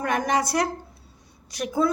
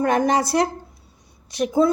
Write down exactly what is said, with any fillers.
রান্না আছে সে কোন